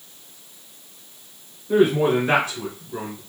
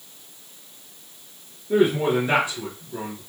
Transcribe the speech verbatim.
There is more than that to it, Ron.